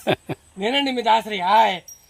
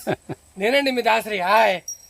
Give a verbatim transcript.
నేనండి మీ దాసరి. హాయ్.